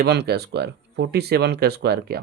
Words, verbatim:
seven का square, forty seven का square क्या,